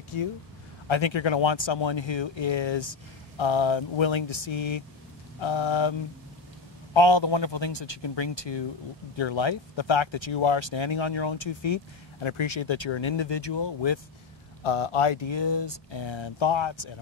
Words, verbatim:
you. I think you're going to want someone who is um, willing to see um, all the wonderful things that you can bring to your life. The fact that you are standing on your own two feet, and appreciate that you're an individual with uh, ideas and thoughts and